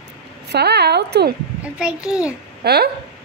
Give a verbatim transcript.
Fala alto. É pequinha. Hã?